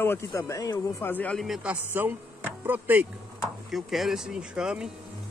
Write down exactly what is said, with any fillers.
Aqui também eu vou fazer alimentação proteica, porque eu quero esse enxame